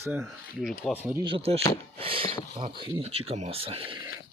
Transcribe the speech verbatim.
Це дуже класно ріже теж. Так, і чикамаса.